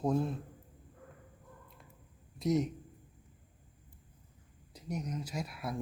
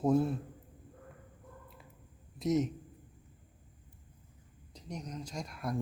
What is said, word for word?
คุณที่ที่นี่ยังใช้ถ่าน